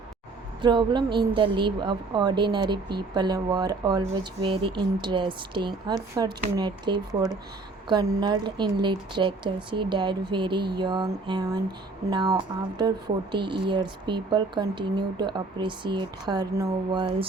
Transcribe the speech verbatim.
Problem in the life of ordinary people were always very interesting. Unfortunately for Kannada in literature, she died very young, and now after forty years people continue to appreciate her novels.